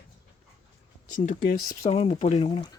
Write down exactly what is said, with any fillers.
진돗개 습성을 못 버리는구나.